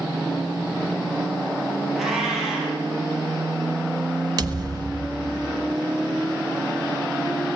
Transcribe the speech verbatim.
(no speech)